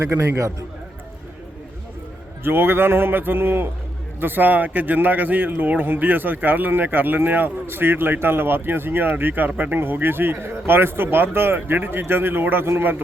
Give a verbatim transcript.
ਕਿ ਨਹੀਂ ਕਰਦੇ। ਯੋਗਦਾਨ ਹੁਣ ਮੈਂ ਤੁਹਾਨੂੰ ਦੱਸਾਂ ਕਿ ਜਿੰਨਾ ਕਿ ਅਸੀਂ ਲੋੜ ਹੁੰਦੀ ਹੈ ਅਸੀਂ ਕਰ ਲੈਂਦੇ ਕਰ ਲੈਂਦੇ ਹਾਂ। ਸਟਰੀਟ ਲਾਈਟਾਂ ਲਵਾਤੀਆਂ ਸੀਗੀਆਂ, ਰੀਕਾਰਪੈਟਿੰਗ ਹੋ ਗਈ ਸੀ, ਪਰ ਇਸ ਤੋਂ ਵੱਧ ਜਿਹੜੀ ਚੀਜ਼ਾਂ ਦੀ ਲੋੜ ਆ ਤੁਹਾਨੂੰ ਮੈਂ